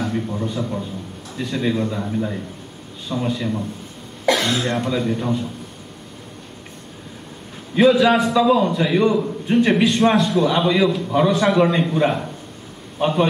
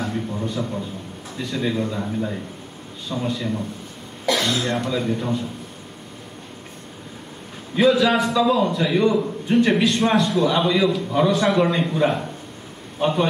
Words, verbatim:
हामी भरोसा पर्छौँ। त्यसैले गर्दा हामीलाई समस्यामा हामीले आफूलाई भेटाउँछौँ। यो जाँच तब हुन्छ, यो जुन चाहिँ विश्वासको अब यो भरोसा गर्ने कुरा अथवा